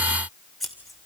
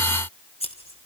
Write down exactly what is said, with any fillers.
(no speech)